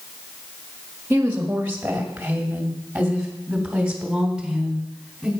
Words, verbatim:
He was horseback paving as if the place belonged to him, and